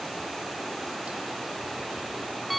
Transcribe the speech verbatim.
(no speech)